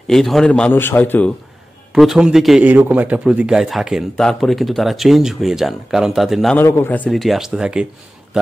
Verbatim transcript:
এই ধরনের মানুষ হয়তো প্রথম দিকে এইরকম একটা প্রতিজ্ঞায় থাকেন, তারপরে কিন্তু তারা চেঞ্জ হয়ে যান, কারণ তাদের নানা রকম ফ্যাসিলিটি আসতে থাকে।